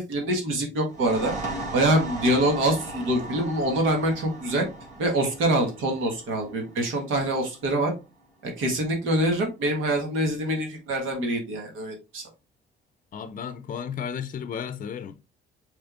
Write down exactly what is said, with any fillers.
Filmde hiç müzik yok bu arada. Bayağı diyaloğun az tutulduğu bir film ama ona rağmen çok güzel. Ve Oscar aldı. Tonla Oscar aldı. beş on tane Oscar'ı var. Yani kesinlikle öneririm. Benim hayatımda izlediğim en iyi filmlerden biriydi yani. Öyle diyeyim sana. Abi ben Coen kardeşleri bayağı severim.